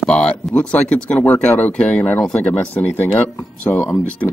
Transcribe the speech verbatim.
But looks like it's going to work out okay, and I don't think I messed anything up, so I'm just going to